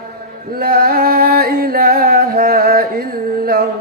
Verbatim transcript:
لا إله إلا الله